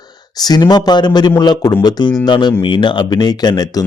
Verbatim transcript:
Cinema പാരമ്പര്യമുള്ള കുടുംബത്തിൽ നിന്നാണ് മീന അഭിനയിക്കാൻ എത്തുന്നത്.